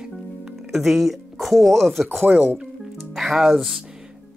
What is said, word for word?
the core of the coil has